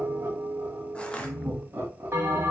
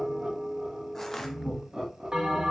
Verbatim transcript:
(no speech)